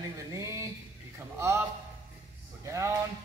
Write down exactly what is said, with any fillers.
The knee, you come up, go down.